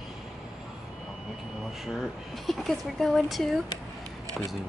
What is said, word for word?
I'm making more shirt. Because we're going to Disney